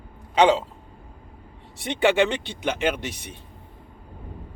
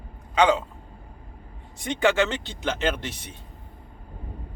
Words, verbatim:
Alors, si Kagame quitte la R D C,